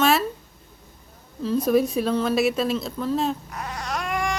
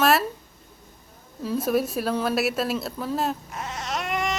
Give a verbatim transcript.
man. Hmm, sabay silang mandagita ning at mo na.